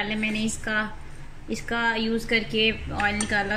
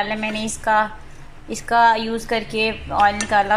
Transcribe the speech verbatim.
पहले मैंने इसका इसका यूज़ करके ऑयल निकाला,